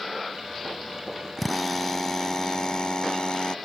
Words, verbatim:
(no speech)